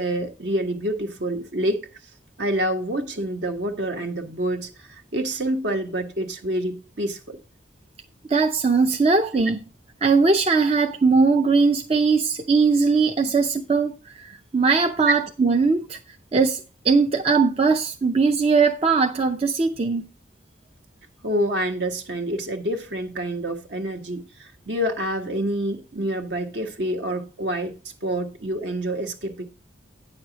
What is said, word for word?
A really beautiful lake. I love watching the water and the birds. It's simple, but it's very peaceful. That sounds lovely. I wish I had more green space easily accessible. My apartment is in a bus busier part of the city. Oh, I understand. It's a different kind of energy. Do you have any nearby cafe or quiet spot you enjoy escaping?